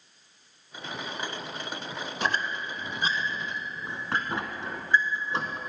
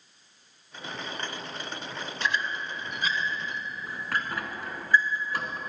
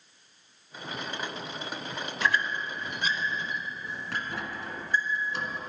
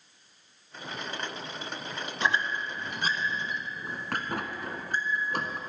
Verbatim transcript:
(no speech)